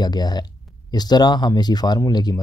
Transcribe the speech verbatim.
किया गया है। इस तरह हम इसी फार्मूले की